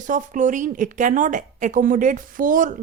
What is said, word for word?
of chlorine, it cannot accommodate four